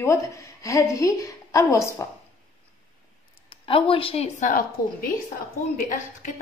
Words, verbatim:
بوضع هذه الوصفة. أول شيء سأقوم به سأقوم بأخذ قطعة